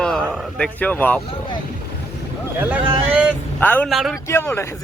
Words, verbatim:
দেখছো বাপ, আর নাড়ুর কে পড়ে আছে?